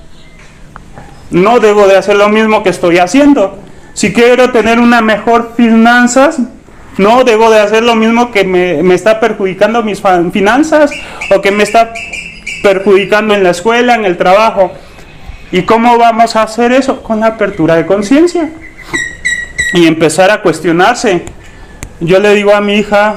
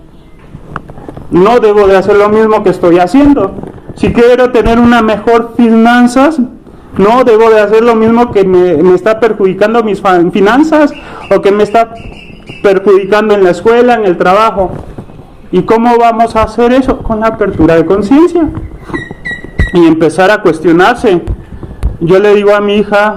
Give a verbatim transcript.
No debo de hacer lo mismo que estoy haciendo. Si quiero tener una mejor finanzas, no debo de hacer lo mismo que me, me está perjudicando mis finanzas o que me está perjudicando en la escuela, en el trabajo. ¿Y cómo vamos a hacer eso? Con la apertura de conciencia y empezar a cuestionarse. Yo le digo a mi hija,